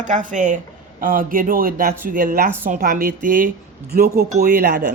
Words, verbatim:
ka fait uh, gedo naturel là son pas mettre de l'eau coco là dedans.